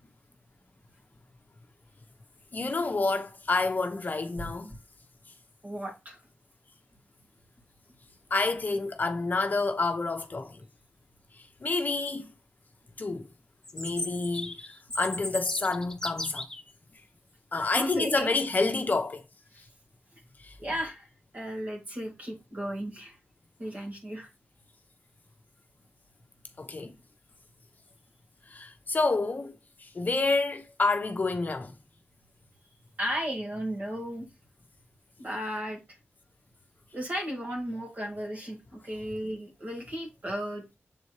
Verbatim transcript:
You know what I want right now? What? I think another hour of talking. Maybe two. Maybe until the sun comes up. Uh, I think it's a Okay. very healthy topic. Yeah. Uh, let's uh, keep going. We'll continue. Okay. So, where are we going now? I don't know, but you said you want more conversation. Okay, we'll keep uh,